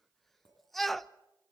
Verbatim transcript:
Ah!